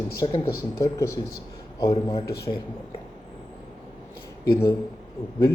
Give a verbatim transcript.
Second cousin third cousins അവരുമായിട്ട് സ്നേഹമുണ്ട്. ഇന്ന് വലിയ